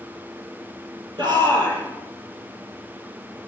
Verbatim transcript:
Die!